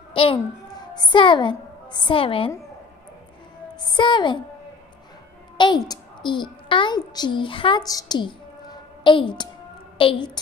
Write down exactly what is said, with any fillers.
in seven, seven, seven. Eight, E I G H T, eight, eight.